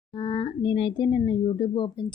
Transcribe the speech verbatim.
నేనైతే నిన్న YouTube open